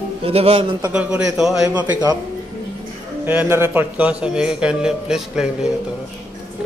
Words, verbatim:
Eh, diba, nang tagal ko rito, ayaw ma-pick up. Kaya na-report ko, sabi ko, kindly, please, kindly ito.